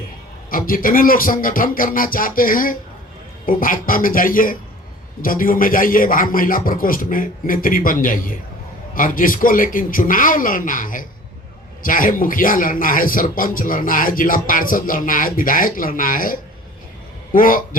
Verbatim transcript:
अब जितने लोग संगठन करना चाहते हैं वो भाजपा में जाइए, जदयू में जाइए, वहाँ महिला प्रकोष्ठ में नेत्री बन जाइए। और जिसको लेकिन चुनाव लड़ना है, चाहे मुखिया लड़ना है, सरपंच लड़ना है, जिला पार्षद लड़ना है, विधायक लड़ना है, वो